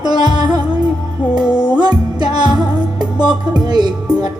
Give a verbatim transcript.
กลายหัวใจบ่เคยเกิด